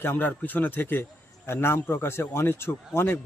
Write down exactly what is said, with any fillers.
ক্যামেরার পিছনে থেকে নাম প্রকাশে অনিচ্ছুক অনেক